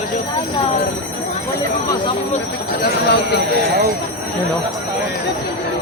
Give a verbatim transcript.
Ano?